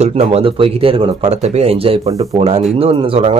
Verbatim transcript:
சொல்லிட்டு நம்ம வந்து போய்கிட்டே இருக்கணும். படத்தை போய் என்ஜாய் பண்ணிட்டு போனா. இன்னொன்னு சொல்றாங்க